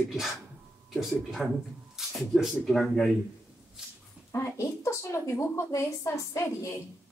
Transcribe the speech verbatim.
¿Qué hace Clank? ¿Qué hace Clank ahí? Ah, estos son los dibujos de esa serie.